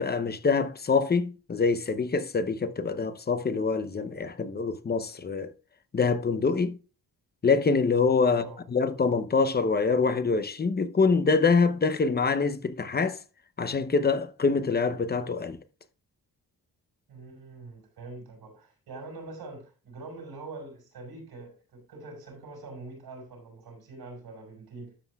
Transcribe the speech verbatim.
بقى مش دهب صافي زي السبيكة. السبيكة بتبقى دهب صافي اللي هو زي ما احنا بنقوله في مصر دهب بندقي، لكن اللي هو عيار تمنتاشر وعيار واحد وعشرين بيكون ده دهب داخل معاه نسبة نحاس، عشان كده قيمة العيار بتاعته قلت. امم فهمتك اه. يعني انا مثلا جرام اللي هو السبيكه، قطعه السبيكه مثلا ب مية ألف ولا ب خمسين ألف ولا ب ميتين،